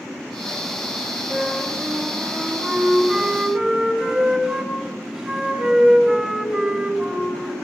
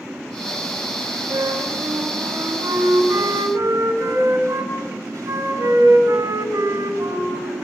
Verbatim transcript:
(no speech)